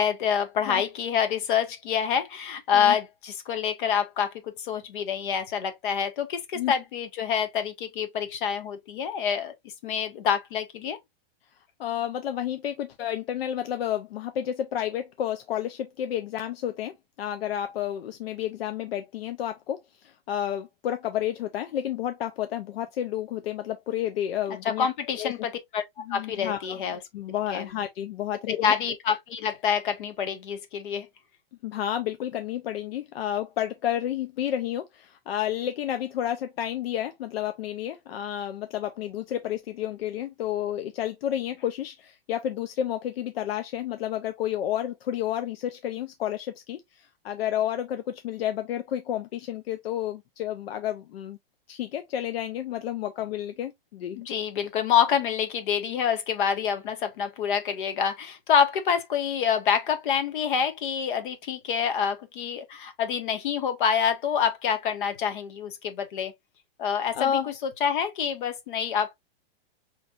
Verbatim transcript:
शायद अ, हुँ। पढ़ाई की है, रिसर्च किया है हुँ। अ, जिसको लेकर आप काफ़ी कुछ सोच भी रही हैं, ऐसा लगता है। तो किस-किस हुँ। टाइप की जो है तरीके की परीक्षाएँ होती हैं अ, इसमें दाखिला के लिए? अ, मतलब वहीं पे कुछ इंटरनल मतलब वहाँ पे जैसे प्राइवेट को स्कॉलरशिप के भी एग्ज़ाम्स होते हैं। अ, अगर आप उसमें भी एग्ज़ाम में बैठती हैं तो आपको अ, पूरा कवरेज होता है, लेकिन बहुत टफ होता है। बहुत से लोग होते हैं मतलब पूरे दे अ, अच्छा, दुनिया कॉम्पिटिशन प्रतिस्पर्धा काफ़ी हाँ, रहती है उसको ब लेके। हाँ जी, तो बहुत रहती है। तैयारी काफ़ी लगता है करनी पड़ेगी इसके लिए। हाँ, बिल्कुल करनी पड़ेंगी अ, पढ़ कर ही भी रही हूँ अ, लेकिन अभी थोड़ा-सा टाइम दिया है मतलब अपने लिए अ, मतलब अपनी दूसरे परिस्थितियों के लिए, तो चल तो रही है कोशिश या फिर दूसरे मौके की भी तलाश है। मतलब अगर कोई और थोड़ी और रिसर्च करी हूँ स्कॉलरशिप्स की, अगर और अगर कुछ मिल जाए बगैर कोई कॉम्पिटिशन के तो च अगर उम, ठीक है, चले जाएँगे मतलब मौका मिल के। जी। जी, बिल्कुल, मौका मिलने की देरी है, उसके बाद ही अपना सपना पूरा करिएगा। तो आपके पास कोई अ, बैकअप प्लान भी है कि यदि ठीक है अ, क्योंकि यदि नहीं हो पाया तो आप क्या करना चाहेंगी उसके बदले? अ, ऐसा भी अ कुछ सोचा है कि बस नहीं आप